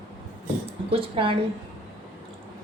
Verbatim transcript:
कुछ प्राणी